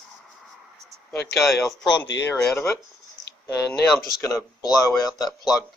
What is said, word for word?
Okay, I've primed the air out of it, and now I'm just going to blow out that plug